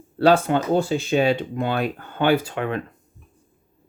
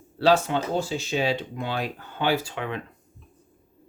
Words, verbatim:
Last time I also shared my Hive Tyrant